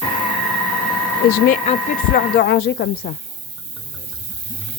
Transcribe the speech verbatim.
Et je mets un peu de fleur d'oranger comme ça.